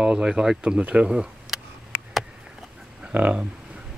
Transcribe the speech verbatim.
I liked them too. Um,